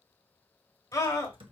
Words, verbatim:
Ah!